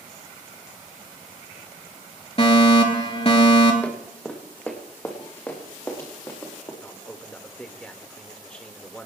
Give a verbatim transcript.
Opened up a big gap between his machine and the one